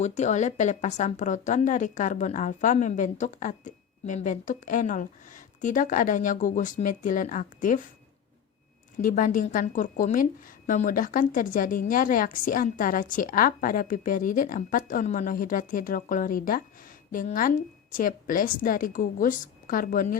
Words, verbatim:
diikuti oleh pelepasan proton dari karbon alfa membentuk membentuk enol. Tidak adanya gugus metilen aktif dibandingkan kurkumin memudahkan terjadinya reaksi antara Ca pada piperidin empat on monohidrat hidroklorida dengan C plus dari gugus karbonil